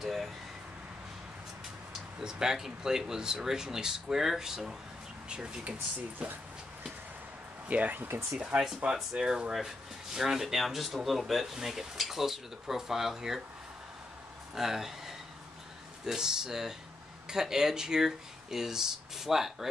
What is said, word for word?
Uh, this backing plate was originally square, so I'm not sure if you can see the yeah you can see the high spots there where I've ground it down just a little bit to make it closer to the profile here. Uh, this uh, cut edge here is flat, right?